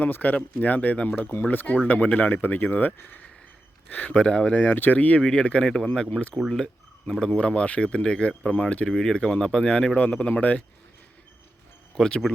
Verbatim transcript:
നമസ്കാരം, ഞാൻ ദേ നമ്മുടെ കുമ്മിളി സ്കൂളിൻ്റെ മുന്നിലാണ് ഇപ്പോൾ നിൽക്കുന്നത്. ഇപ്പോൾ രാവിലെ ഞാനൊരു ചെറിയ വീഡിയോ എടുക്കാനായിട്ട് വന്ന കുമ്മിളി സ്കൂളിൽ നമ്മുടെ നൂറാം വാർഷികത്തിൻ്റെയൊക്കെ പ്രമാണിച്ചൊരു വീഡിയോ എടുക്കാൻ വന്ന. അപ്പോൾ ഞാനിവിടെ വന്നപ്പോൾ നമ്മുടെ കുറച്ച് പിള്ളേർ